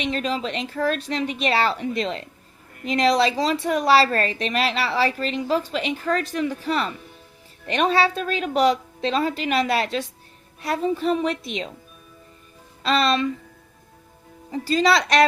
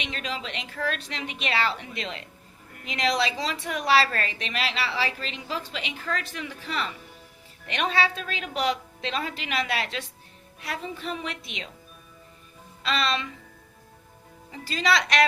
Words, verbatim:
thing you're doing, but encourage them to get out and do it. You know, like going to the library. They might not like reading books, but encourage them to come. They don't have to read a book. They don't have to do none of that. Just have them come with you. Um, do not ever